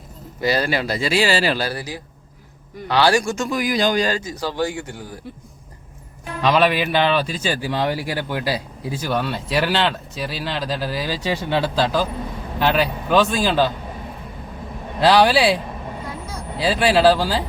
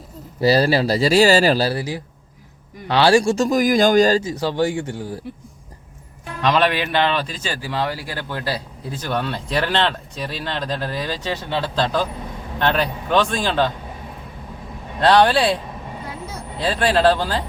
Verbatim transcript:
വേദന ഉണ്ടാ? ചെറിയ വേദന ഉള്ളായിരുന്നില്ലയോ? ആദ്യം കുത്തുമ്പോ അയ്യോ ഞാൻ വിചാരിച്ച് സംഭവിക്കത്തില്ലത്. നമ്മളെ വീടിൻ്റെ ആളോ തിരിച്ചെത്തി. മാവേലിക്കര പോയിട്ടെ തിരിച്ച് വന്നേ. ചെറിനാട് ചെറിനാട് ഇതേട്ടെ റെയിൽവേ സ്റ്റേഷൻ്റെ അടുത്താട്ടോ. ആട്ടെ ക്രോസിങ് ഉണ്ടോ രാവിലെ? ഏത് ട്രെയിനാടാ പോന്നേ?